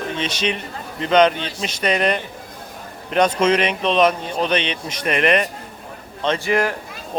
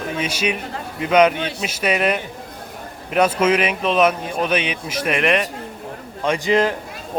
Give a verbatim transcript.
Yeşil biber yetmiş TL. Biraz koyu renkli olan o da yetmiş TL. Acı